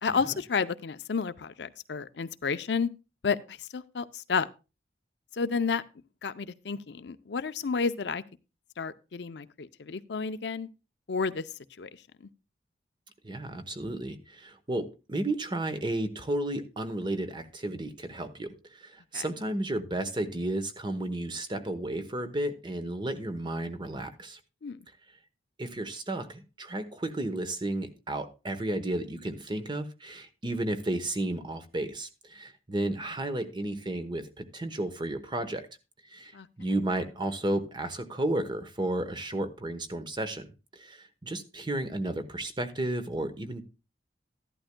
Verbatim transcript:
I also tried looking at similar projects for inspiration, but I still felt stuck. So then that got me to thinking, what are some ways that I could start getting my creativity flowing again for this situation? Yeah, absolutely. Well, maybe try a totally unrelated activity could help you. Okay. Sometimes your best ideas come when you step away for a bit and let your mind relax. Hmm. If you're stuck, try quickly listing out every idea that you can think of, even if they seem off base. Then highlight anything with potential for your project. You Okay. might also ask a coworker for a short brainstorm session. Just hearing another perspective or even